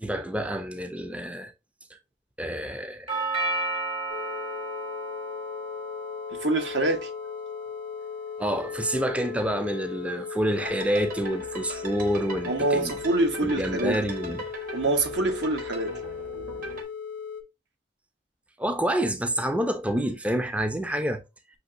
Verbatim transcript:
سيبك بقى من ال آه، الفول الحراتي. اه فسيبك انت بقى من الفول الحيراتي والفوسفور هم والبتنج وصفوا لي الفول الحراتي، والجمبري وال... هم وصفوا لي الفول الحراتي. هو كويس بس على المدى الطويل، فاهم؟ احنا عايزين حاجة